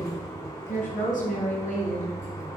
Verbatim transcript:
Here's Rosemary waited.